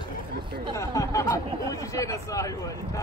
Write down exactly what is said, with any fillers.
Hoje chega, sai, ué.